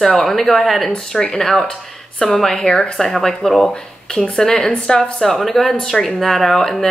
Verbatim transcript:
So I'm gonna go ahead and straighten out some of my hair because I have like little kinks in it and stuff. So I'm gonna go ahead and straighten that out, and then